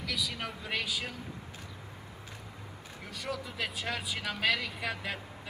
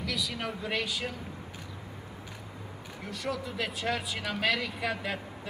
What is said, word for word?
This inauguration, you show to the church in America that